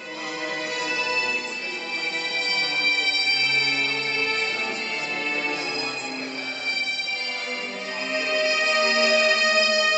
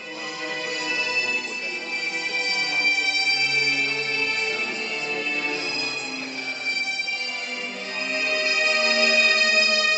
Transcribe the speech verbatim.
(no speech)